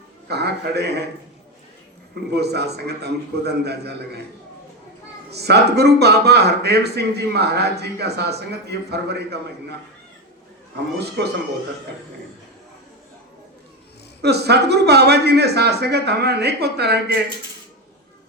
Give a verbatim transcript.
कहाँ खड़े हैं वो सासंगत हम खुद अंदाजा लगाएं। सतगुरु बाबा हरदेव सिंह जी महाराज जी का सासंगत ये फरवरी का महीना हम उसको संबोधित करते हैं। तो सतगुरु बाबा जी ने सासंगत हमें अनेकों तरह के